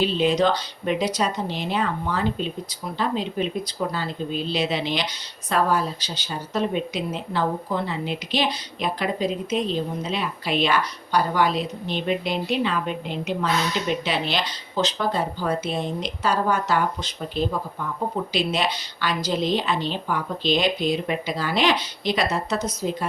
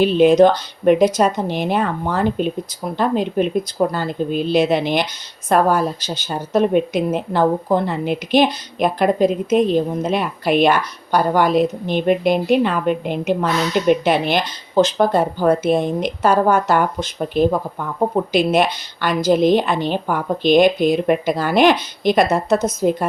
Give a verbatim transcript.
వీల్లేదు, బిడ్డ చేత నేనే అమ్మ అని పిలిపించుకుంటా, మీరు పిలిపించుకోవడానికి వీల్లేదని సవా లక్ష షరతులు పెట్టింది. నవ్వుకొని అన్నిటికీ ఎక్కడ పెరిగితే ఏముందలే అక్కయ్య, పర్వాలేదు, నీ బిడ్డ ఏంటి నా బిడ్డ ఏంటి, మన ఇంటి బిడ్డ అని పుష్ప గర్భవతి అయింది. తర్వాత పుష్పకి ఒక పాప పుట్టింది. అంజలి అనే పాపకి పేరు పెట్టగానే ఇక దత్తత స్వీకారం